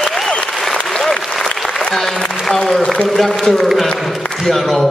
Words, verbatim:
And our conductor and piano